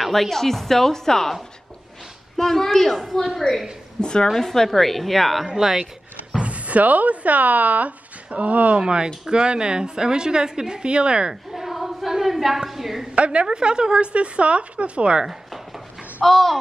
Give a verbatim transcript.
Like feel. She's so soft. Mom, feel. Slippery. Storm is slippery, yeah. Like, so soft. Oh my goodness. I wish you guys could feel her. I'm back here. I've never felt a horse this soft before. Oh.